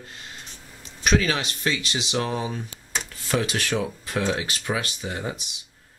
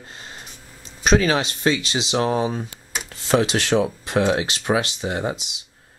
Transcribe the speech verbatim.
Pretty nice features on Photoshop uh, Express there. That's